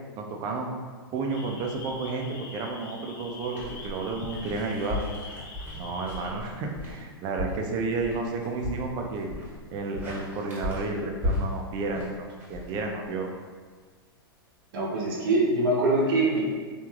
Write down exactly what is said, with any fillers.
nos tocamos puño contra ese poco de gente porque éramos nosotros dos solos y que los otros nos querían ayudar. No, hermano, la verdad es que ese día yo no sé cómo hicimos para que el, el coordinador y el director nos vieran, nos suspendieran, nos vio. No, pues es que yo me acuerdo que